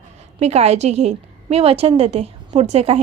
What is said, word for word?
मी काळजी घेईन. मी वचन देते पुढचे काही